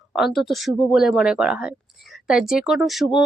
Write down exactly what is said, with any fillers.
অন্তত শুভ বলে মনে করা হয়। তাই যে কোনো শুভ